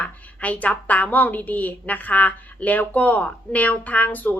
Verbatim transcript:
ให้จับตามองดีๆนะคะแล้วก็แนวทางสู